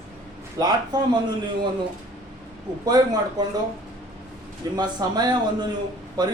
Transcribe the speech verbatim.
ಪ್ಲಾಟ್ಫಾರ್ಮನ್ನು ನೀವು ಉಪಯೋಗ ಮಾಡಿಕೊಂಡು ನಿಮ್ಮ ಸಮಯವನ್ನು ನೀವು ಪರಿ